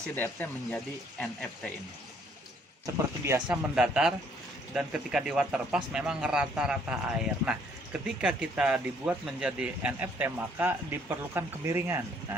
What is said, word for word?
D F T menjadi N F T ini. Seperti biasa mendatar, dan ketika di waterpass memang rata-rata air. Nah, ketika kita dibuat menjadi N F T maka diperlukan kemiringan. Nah,